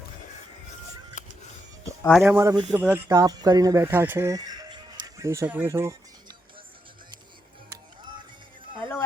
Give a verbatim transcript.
તો આરે અમારા મિત્રો બધા તાપ કરીને બેઠા છે, જોઈ શકો છો।